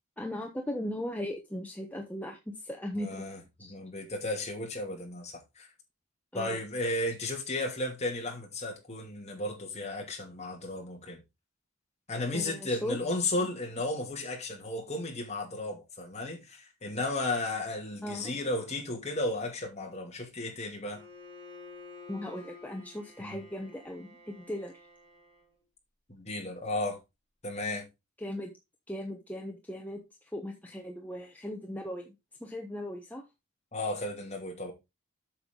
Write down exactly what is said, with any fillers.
أنا أعتقد إن هو هيقتل مش هيتقتل، لأ أحمد السقا مات آه خلاص. ما بتتشاورش ابدا، اه صح. آه. طيب آه انت شفتي ايه افلام تاني لاحمد السقا تكون برضه فيها اكشن مع دراما وكده؟ انا آآ ميزه ابن شُفت القنصل ان هو ما فيهوش اكشن، هو كوميدي مع دراما، فاهماني؟ انما آه. الجزيره وتيتو وكده هو اكشن مع دراما. شفتي ايه تاني بقى؟ ما هاقول لك بقى، أنا شُفت حاجة مم. جامدة أوي، الديلر. ديلر، اه تمام. جامد، جامد، جامد، جامد فوق ما تتخيل، وخالد النبوي، اسمه خالد النبوي صح؟ اه خالد النبوي طبعا.